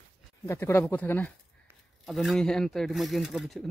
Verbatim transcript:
गाते कड़ा बाको थाकना आदो नुई हेन ते अडी मज गे बुझे